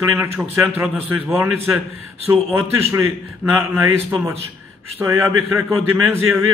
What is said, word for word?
kliničkog centra, odnosno iz bolnice, su otišli na ispomoć, što je, ja bih rekao, dimenzija